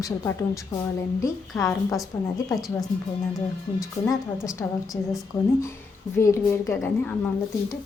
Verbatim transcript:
నిమిషాల పాటు ఉంచుకోవాలండి. కారం పసుపు అనేది పచ్చివాసన పోయినంత వరకు ఉంచుకొని ఆ తర్వాత స్టవ్ ఆఫ్ చేసేసుకొని వేడి వేడిగా కానీ అన్నంలో తింటే